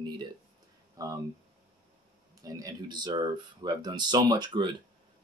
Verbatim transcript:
need it, um, and, and who deserve, who have done so much good